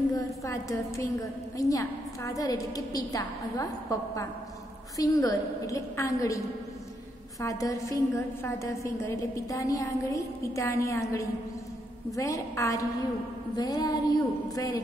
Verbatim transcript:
Finger father finger અહીંયા father એટલે કે પિતા અથવા પપ્પા, ફિંગર એટલે આંગળી, ફાધર ફિંગર ફાધર ફિંગર એટલે પિતાની આંગળી પિતાની આંગળી. Where are you where are you were